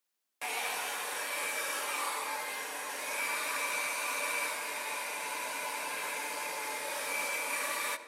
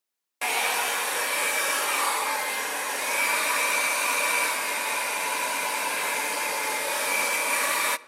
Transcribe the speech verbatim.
(no speech)